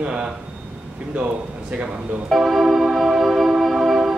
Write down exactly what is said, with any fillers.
uh, phím đồ, xe gập âm đồ.